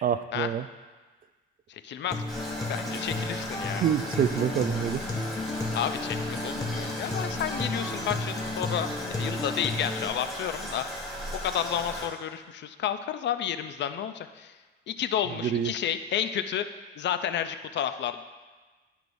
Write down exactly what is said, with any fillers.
Ah Ha? be. Çekilmez misin? Bence çekilirsin yani. Çekmek adına. Abi çekmek olur. Ya sen geliyorsun kaç yıl sonra, yılda değil gerçi abartıyorum da, o kadar zaman sonra görüşmüşüz. Kalkarız abi yerimizden, ne olacak? İki dolmuş, iki şey. En kötü zaten Ercik bu taraflarda.